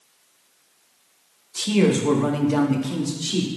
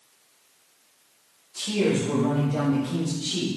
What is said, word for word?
Tears were running down the king's cheeks.